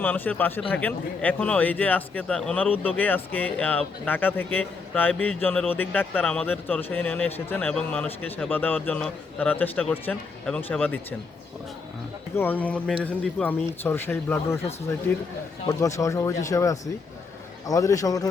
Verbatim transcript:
মানুষের পাশে থাকেন। এখনও এই যে আজকে ওনার উদ্যোগে আজকে ঢাকা থেকে প্রায় বিশ জনের অধিক ডাক্তার আমাদের চরশা ইউনিয়নে এসেছেন এবং মানুষকে সেবা দেওয়ার জন্য তারা চেষ্টা করছেন এবং সেবা দিচ্ছেন। আমি মোহাম্মদ মেহেদি হাসান দীপু, আমি চরশাহী ব্লাড ডোনেশন সোসাইটির বর্তমান সহসভাপতি হিসাবে আছি। আমাদের এই সংগঠন